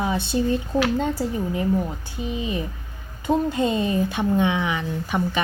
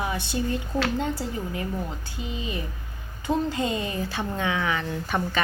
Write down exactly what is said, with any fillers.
ชีวิตคุณน่าจะอยู่ในโหมดที่ทุ่มเททำงานทำการ